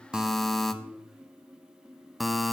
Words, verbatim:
(no speech)